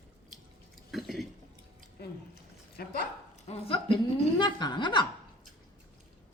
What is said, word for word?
അപ്പൊ നമുക്ക് പിന്നെ കാണാം കേട്ടോ.